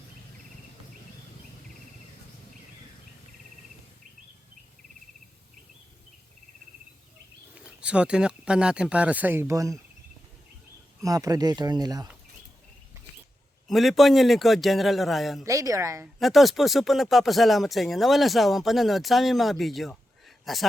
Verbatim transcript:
So tinakpan natin para sa ibon, mga predator nila. Muli po yung lingkod, General Orion. Lady Orion. Na taos puso po nagpapasalamat sa inyo na walang sawang panonood sa aming mga video. Nasa